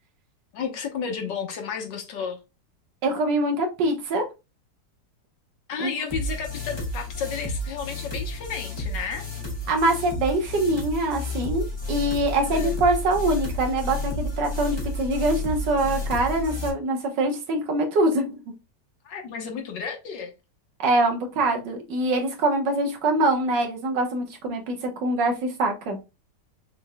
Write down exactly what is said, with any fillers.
Ai, o que você comeu de bom, que você mais gostou? Eu comi muita pizza. Ah, e eu ouvi dizer que a pizza, a pizza deles realmente é bem diferente, né? A massa é bem fininha, assim, e é sempre porção única, né? Bota aquele pratão de pizza gigante na sua cara, na sua, na sua frente, você tem que comer tudo. Ai, mas é muito grande? É, um bocado. E eles comem bastante com a mão, né? Eles não gostam muito de comer pizza com garfo e faca.